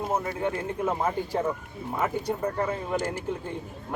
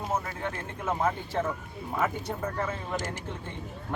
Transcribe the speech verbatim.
జగన్మోహన్ రెడ్డి గారు ఎన్నికల్లో మాట ఇచ్చారో మాట ఇచ్చిన ప్రకారం ఇవాళ ఎన్నికలకి